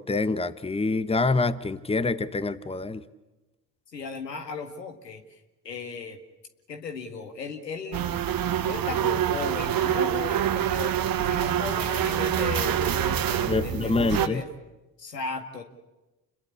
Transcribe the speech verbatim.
Tenga, aquí gana quien quiere que tenga el poder. Sí, además a los foques, eh, ¿qué te digo? Él, él, él está muy joven, no, ¿cómo te digo? Físicamente de, de, De, de de mente. poder. Exacto.